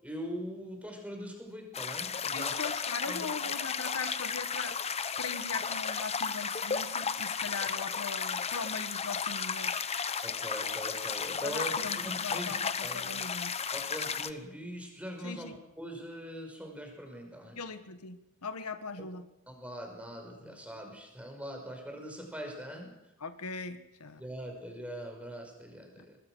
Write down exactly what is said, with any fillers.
Eu estou à espera desse convite, está bem? Eu estou, claro, eu vou, vou tratar de fazer para, para enviar com o máximo de antecedência e se calhar lá para, para o meio do próximo mês. Ok, ok, ok. Está falando comigo e se precisares de mais alguma coisa, só ligares para mim, está bem? Eu ligo para ti. Obrigado pela ajuda. Não vá de nada, já sabes. Não vá, estou à espera dessa festa, hein? Ok, tchau. Já, até já, abraço, até já, até já.